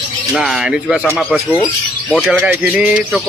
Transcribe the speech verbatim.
Nah, ini juga sama bosku. Model kayak gini cukup